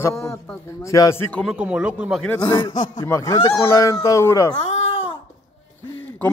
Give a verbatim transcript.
Ah, si así come como loco, imagínate, imagínate con la dentadura.